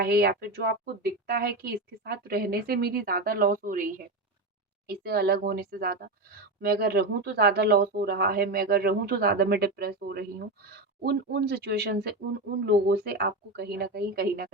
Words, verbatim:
है या फिर जो आपको दिखता है कि इसके साथ रहने से मेरी ज़्यादा लॉस हो रही है, इससे अलग होने से ज़्यादा मैं अगर रहूँ तो ज़्यादा लॉस हो रहा है, मैं अगर रहूँ तो ज़्यादा मैं डिप्रेस हो रही हूँ, उन उन सिचुएशन से, उन उन लोगों से आपको कहीं ना कहीं कहीं ना